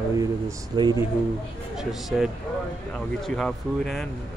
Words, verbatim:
Look at this lady who just said, I'll get you hot food and